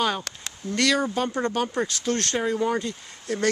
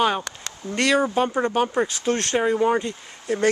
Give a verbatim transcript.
Near bumper-to-bumper exclusionary warranty. It makes